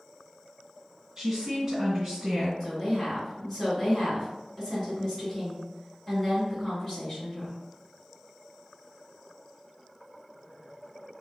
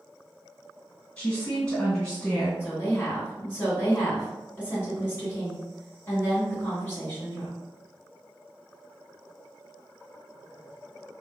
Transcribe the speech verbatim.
She seemed to understand. So they have, so they have, assented Mister King, and then the conversation dropped.